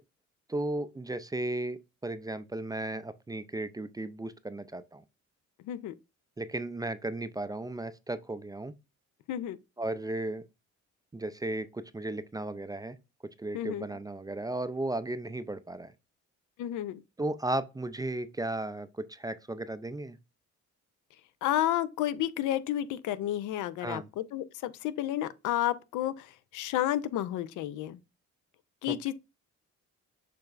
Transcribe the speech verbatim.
तो जैसे for example मैं अपनी क्रिएटिविटी बूस्ट करना चाहता हूँ, हुँ, हुँ। लेकिन मैं कर नहीं पा रहा हूँ, मैं स्टक हो गया हूँ हुँ, हुँ। और जैसे कुछ मुझे लिखना वगैरह है, कुछ हुँ, क्रिएटिव हुँ। बनाना वगैरह है और वो आगे नहीं बढ़ पा रहा है। हुँ, हुँ, हुँ। तो आप मुझे क्या कुछ हैक्स वगैरह देंगे? अ, कोई भी क्रिएटिविटी करनी है अगर हाँ, आपको तो सबसे पहले ना आपको शांत माहौल चाहिए कि ओके, जिस